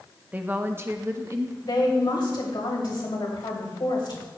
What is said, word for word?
They volunteered with in. They must have gone into some other part of the forest